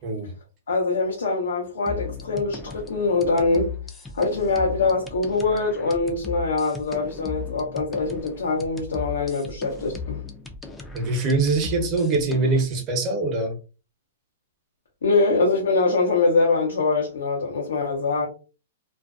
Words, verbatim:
Also ich habe mich da mit meinem Freund extrem gestritten und dann habe ich mir halt wieder was geholt und naja, also da habe ich dann jetzt auch ganz ehrlich mit dem Tagebuch mich dann auch gar nicht mehr beschäftigt. Und wie fühlen Sie sich jetzt so? Geht es Ihnen wenigstens besser, oder? Nö, also ich bin ja schon von mir selber enttäuscht, ne? Das muss man ja sagen.